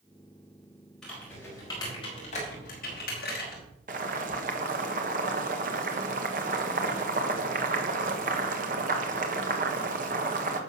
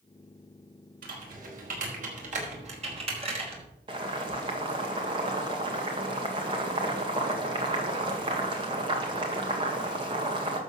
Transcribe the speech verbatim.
(no speech)